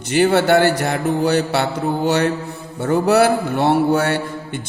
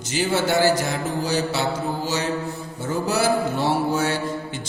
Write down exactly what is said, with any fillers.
જે વધારે જાડું હોય, પાતળું હોય, બરોબર, લોંગ હોય,